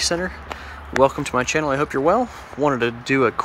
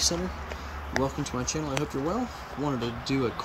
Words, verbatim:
Center. Welcome to my channel. I hope you're well. Wanted to do a